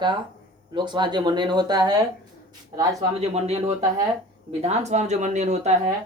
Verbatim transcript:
का लोकसभा जो मनोनयन होता है, राज्यसभा में जो मनोनयन होता है, विधानसभा में जो मनोनयन होता है